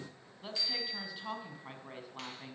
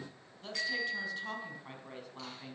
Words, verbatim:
Let's take turns talking, cried Grace, laughing.